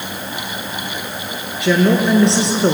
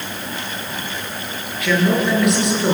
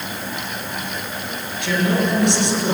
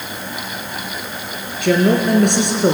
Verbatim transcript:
Gianluca Messisto.